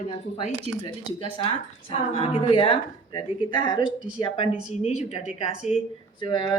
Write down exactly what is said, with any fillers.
dengan Fufaijin berarti juga sah sama gitu ya. Berarti kita harus disiapkan di sini sudah dikasih